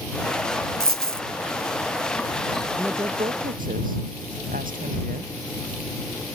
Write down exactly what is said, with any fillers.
"And the dead Beatrix's?" asked Henriette.